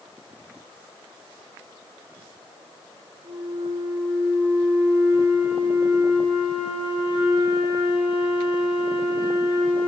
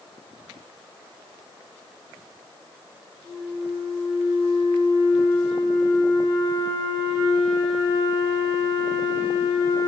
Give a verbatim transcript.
(no speech)